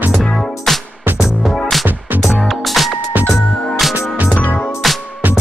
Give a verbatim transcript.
(no speech)